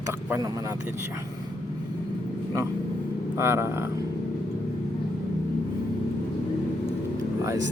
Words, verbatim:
takpan naman natin siya, no, para ayos